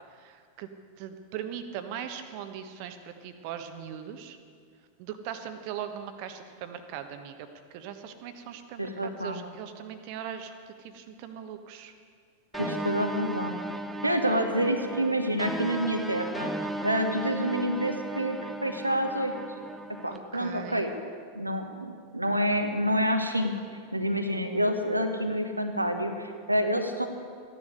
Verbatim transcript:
que te permita mais condições para ti e para os miúdos do que estás a meter logo numa caixa de supermercado, amiga, porque já sabes como é que são os supermercados, eles, eles também têm horários rotativos muito malucos.